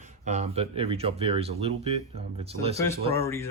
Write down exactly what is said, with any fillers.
um, but every job varies a little bit. Um, if it's so less, the first priority is